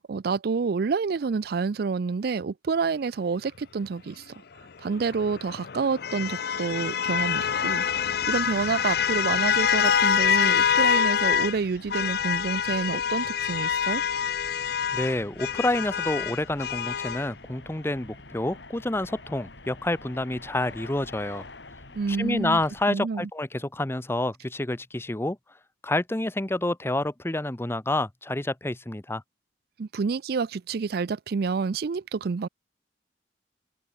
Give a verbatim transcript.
어, 나도 온라인에서는 자연스러웠는데 오프라인에서 어색했던 적이 있어. 반대로 더 가까웠던 적도 경험이 있고, 이런 변화가 앞으로 많아질 것 같은데 오프라인에서 오래 유지되는 공동체에는 어떤 특징이 있어? 네, 오프라인에서도 오래가는 공동체는 공통된 목표, 꾸준한 소통, 역할 분담이 잘 이루어져요. 음, 취미나 사회적 그렇구나. 활동을 계속하면서 규칙을 지키시고 갈등이 생겨도 대화로 풀려는 문화가 자리 잡혀 있습니다. 분위기와 규칙이 잘 잡히면 신입도 금방